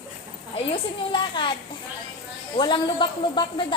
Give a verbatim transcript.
Ayusin yung lakad. Walang lubak-lubak na